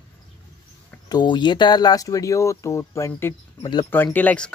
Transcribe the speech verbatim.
तो ये था लास्ट वीडियो। तो ट्वेंटी मतलब ट्वेंटी लाइक्स